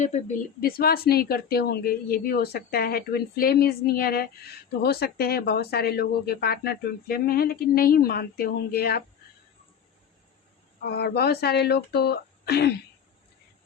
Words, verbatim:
पे विश्वास नहीं करते होंगे, ये भी हो सकता है। ट्विन फ्लेम इज़ नियर है, तो हो सकते हैं बहुत सारे लोगों के पार्टनर ट्विन फ्लेम में हैं लेकिन नहीं मानते होंगे आप। और बहुत सारे लोग तो